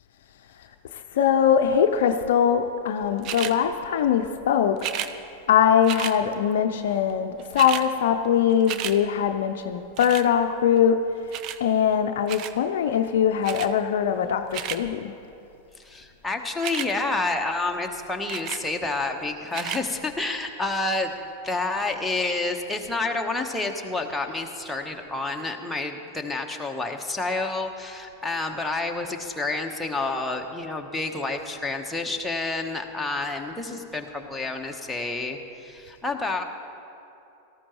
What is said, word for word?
So, hey Crystal, um, the last time we spoke, I had mentioned soursop leaves, you had mentioned burdock root, and I was wondering if you had ever heard of a Doctor Sadie. Actually, yeah, um, it's funny you say that because uh, that is, it's not, I don't want to say it's what got me started on my, the natural lifestyle, um, but I was experiencing a, you know, big life transition. Um, this has been probably, I want to say, about